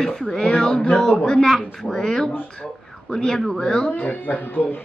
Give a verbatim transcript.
This world or the next world or the other world.